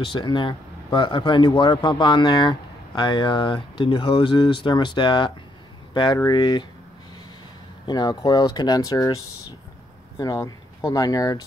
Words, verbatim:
just sitting there. But I put a new water pump on there. I uh, did new hoses, thermostat, battery, you know, coils, condensers, you know, whole nine yards.